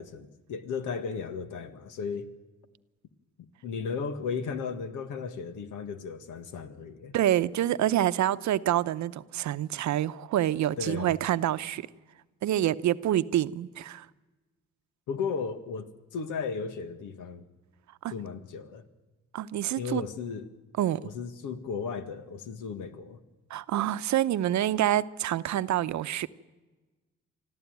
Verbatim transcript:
热带跟亚热带嘛，所以你能够唯一看到能够看到雪的地方就只有山上而已。对，就是而且还是要最高的那种山才会有机会看到雪，而且也也不一定。不过我住在有雪的地方住蛮久了。哦，你是住？因为我是嗯，我是住国外的，我是住美国。哦，所以你们那应该常看到有雪。